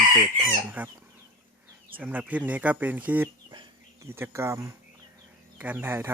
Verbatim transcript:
เป็ดแทนครับสำหรับคลิปนี้ก็เป็นคลิปกิจกรรมการถ่ายท